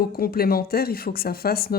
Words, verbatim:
complémentaire, il faut que ça fasse